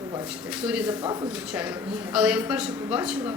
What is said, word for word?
Бачите, сорі за пафос, звичайно, але я вперше побачила